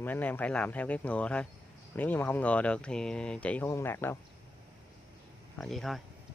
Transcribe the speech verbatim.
Mấy anh em phải làm theo cái ngừa thôi. Nếu như mà không ngừa được thì chị cũng không nạt đâu. Là vậy thôi.